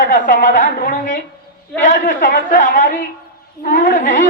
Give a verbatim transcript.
का समाधान ढूंढेंगे। यह जो समस्या हमारी दूर नहीं